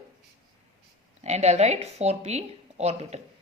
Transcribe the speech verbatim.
and I'll write four p orbital.